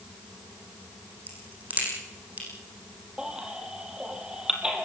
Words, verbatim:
(no speech)